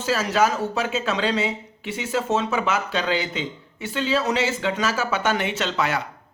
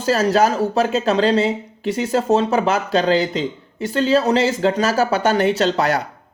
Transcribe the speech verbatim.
से अनजान ऊपर के कमरे में किसी से फोन पर बात कर रहे थे, इसलिए उन्हें इस घटना का पता नहीं चल पाया।